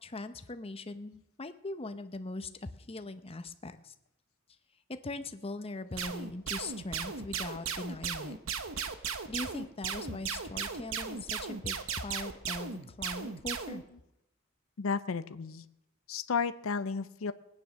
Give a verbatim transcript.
Transformation might be one of the most appealing aspects. It turns vulnerability into strength without denying it. Do you think that is why storytelling is such a big part of climbing culture? Definitely. Storytelling feels